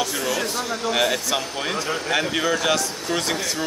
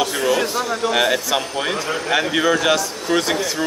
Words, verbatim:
bumpy roads uh, at some point, and we were just cruising through